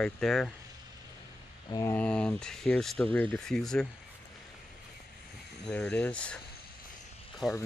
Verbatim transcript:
right there. And here's the rear diffuser. There it is. Carbon